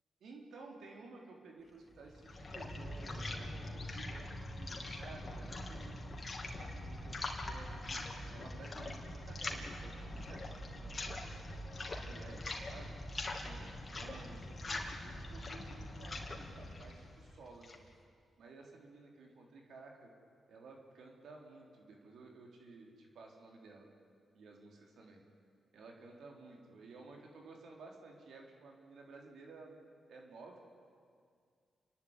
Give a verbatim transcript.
Então, tem uma que eu peguei pra escutar esses dias, é Impossible to Fathom, não sei se em português ela pega muito na cabeça, é tipo Chat, Dialect, sabe? Eu gostei muito na, na parte do solo, assim. Mas essa menina que eu encontrei, caraca, ela canta muito. Depois eu, eu te, te passo o nome dela e as músicas também. Ela canta muito. E é uma que eu tô gostando bastante. E é tipo uma menina brasileira, é nova.